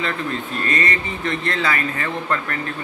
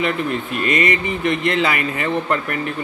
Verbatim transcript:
to B C A D जो ये line है वो परपेंडिकुलर